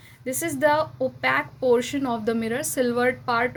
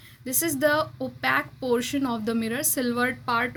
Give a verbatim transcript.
This is the opaque portion of the mirror, silvered part